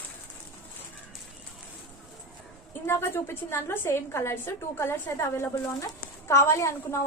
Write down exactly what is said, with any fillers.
ఇందాక చూపించిన దాంట్లో సేమ్ కలర్స్ టూ కలర్స్ అయితే అవైలబుల్ లో ఉన్నాయి. కావాలి అనుకున్న